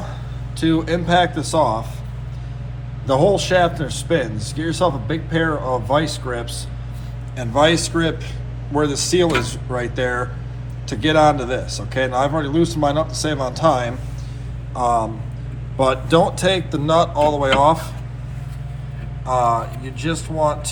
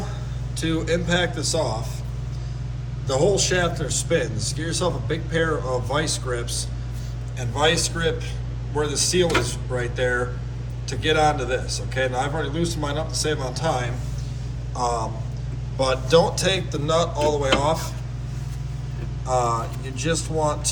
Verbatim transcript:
To impact this off, the whole shaft there spins. Get yourself a big pair of vice grips and vice grip where the seal is right there to get onto this, okay? Now I've already loosened mine up to save on time, um, but don't take the nut all the way off. Uh, you just want to